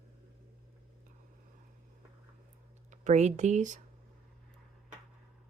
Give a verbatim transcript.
braid these.